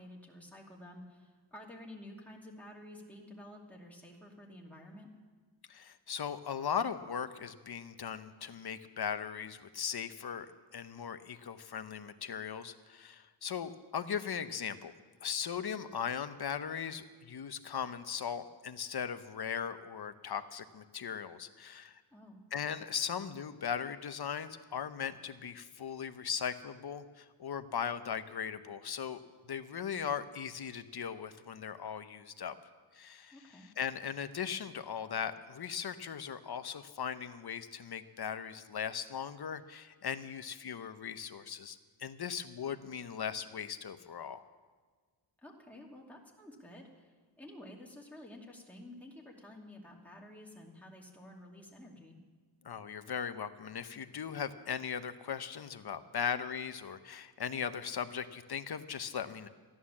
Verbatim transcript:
to recycle them. Are there any new kinds of batteries being developed that are safer for the environment? So, a lot of work is being done to make batteries with safer and more eco friendly materials. So, I'll give you an example. Sodium ion batteries use common salt instead of rare or toxic materials. Oh, And some new battery designs are meant to be fully recyclable or biodegradable, so they really are easy to deal with when they're all used up. okay. And in addition to all that, researchers are also finding ways to make batteries last longer and use fewer resources. And this would mean less waste overall. Okay, well, that sounds good. Anyway, this is really interesting. Thank you for telling me about batteries and how they store and release energy. Oh, you're very welcome. And if you do have any other questions about batteries or any other subject you think of, just let me know.